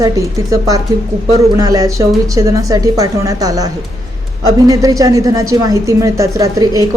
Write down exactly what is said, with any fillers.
साठी तिचं पार्थिव कूपर रुग्णालयात शवविच्छेदनासाठी पाठवण्यात आलं आहे. अभिनेत्रीच्या निधनाची माहिती मिळताच रात्री एक